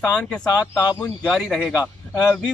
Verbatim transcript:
पाकिस्तान के साथ ताउन जारी रहेगा।